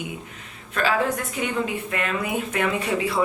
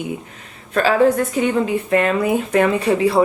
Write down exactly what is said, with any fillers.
For others, this could even be family. Family could be holding